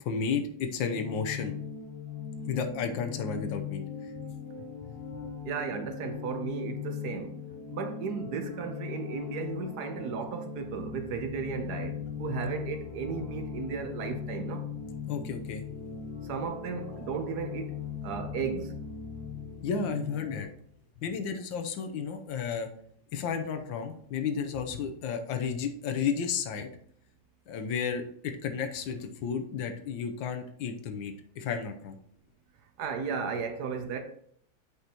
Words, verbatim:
For meat, it's an emotion. Without, I can't survive without meat. Yeah, I understand. For me, it's the same. But in this country, in India, you will find a lot of people with vegetarian diet who haven't eaten any meat in their lifetime. No, Okay, okay. some of them don't even eat uh, eggs. Yeah, I've heard that. Maybe there is also, you know, uh, if I'm not wrong, maybe there is also uh, a, regi- a religious side uh, where it connects with the food that you can't eat the meat, if I'm not wrong. Ah, yeah, I acknowledge that.